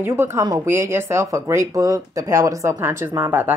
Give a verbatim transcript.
You Become Aware Yourself, a great book. The Power of the Subconscious Mind by Doctor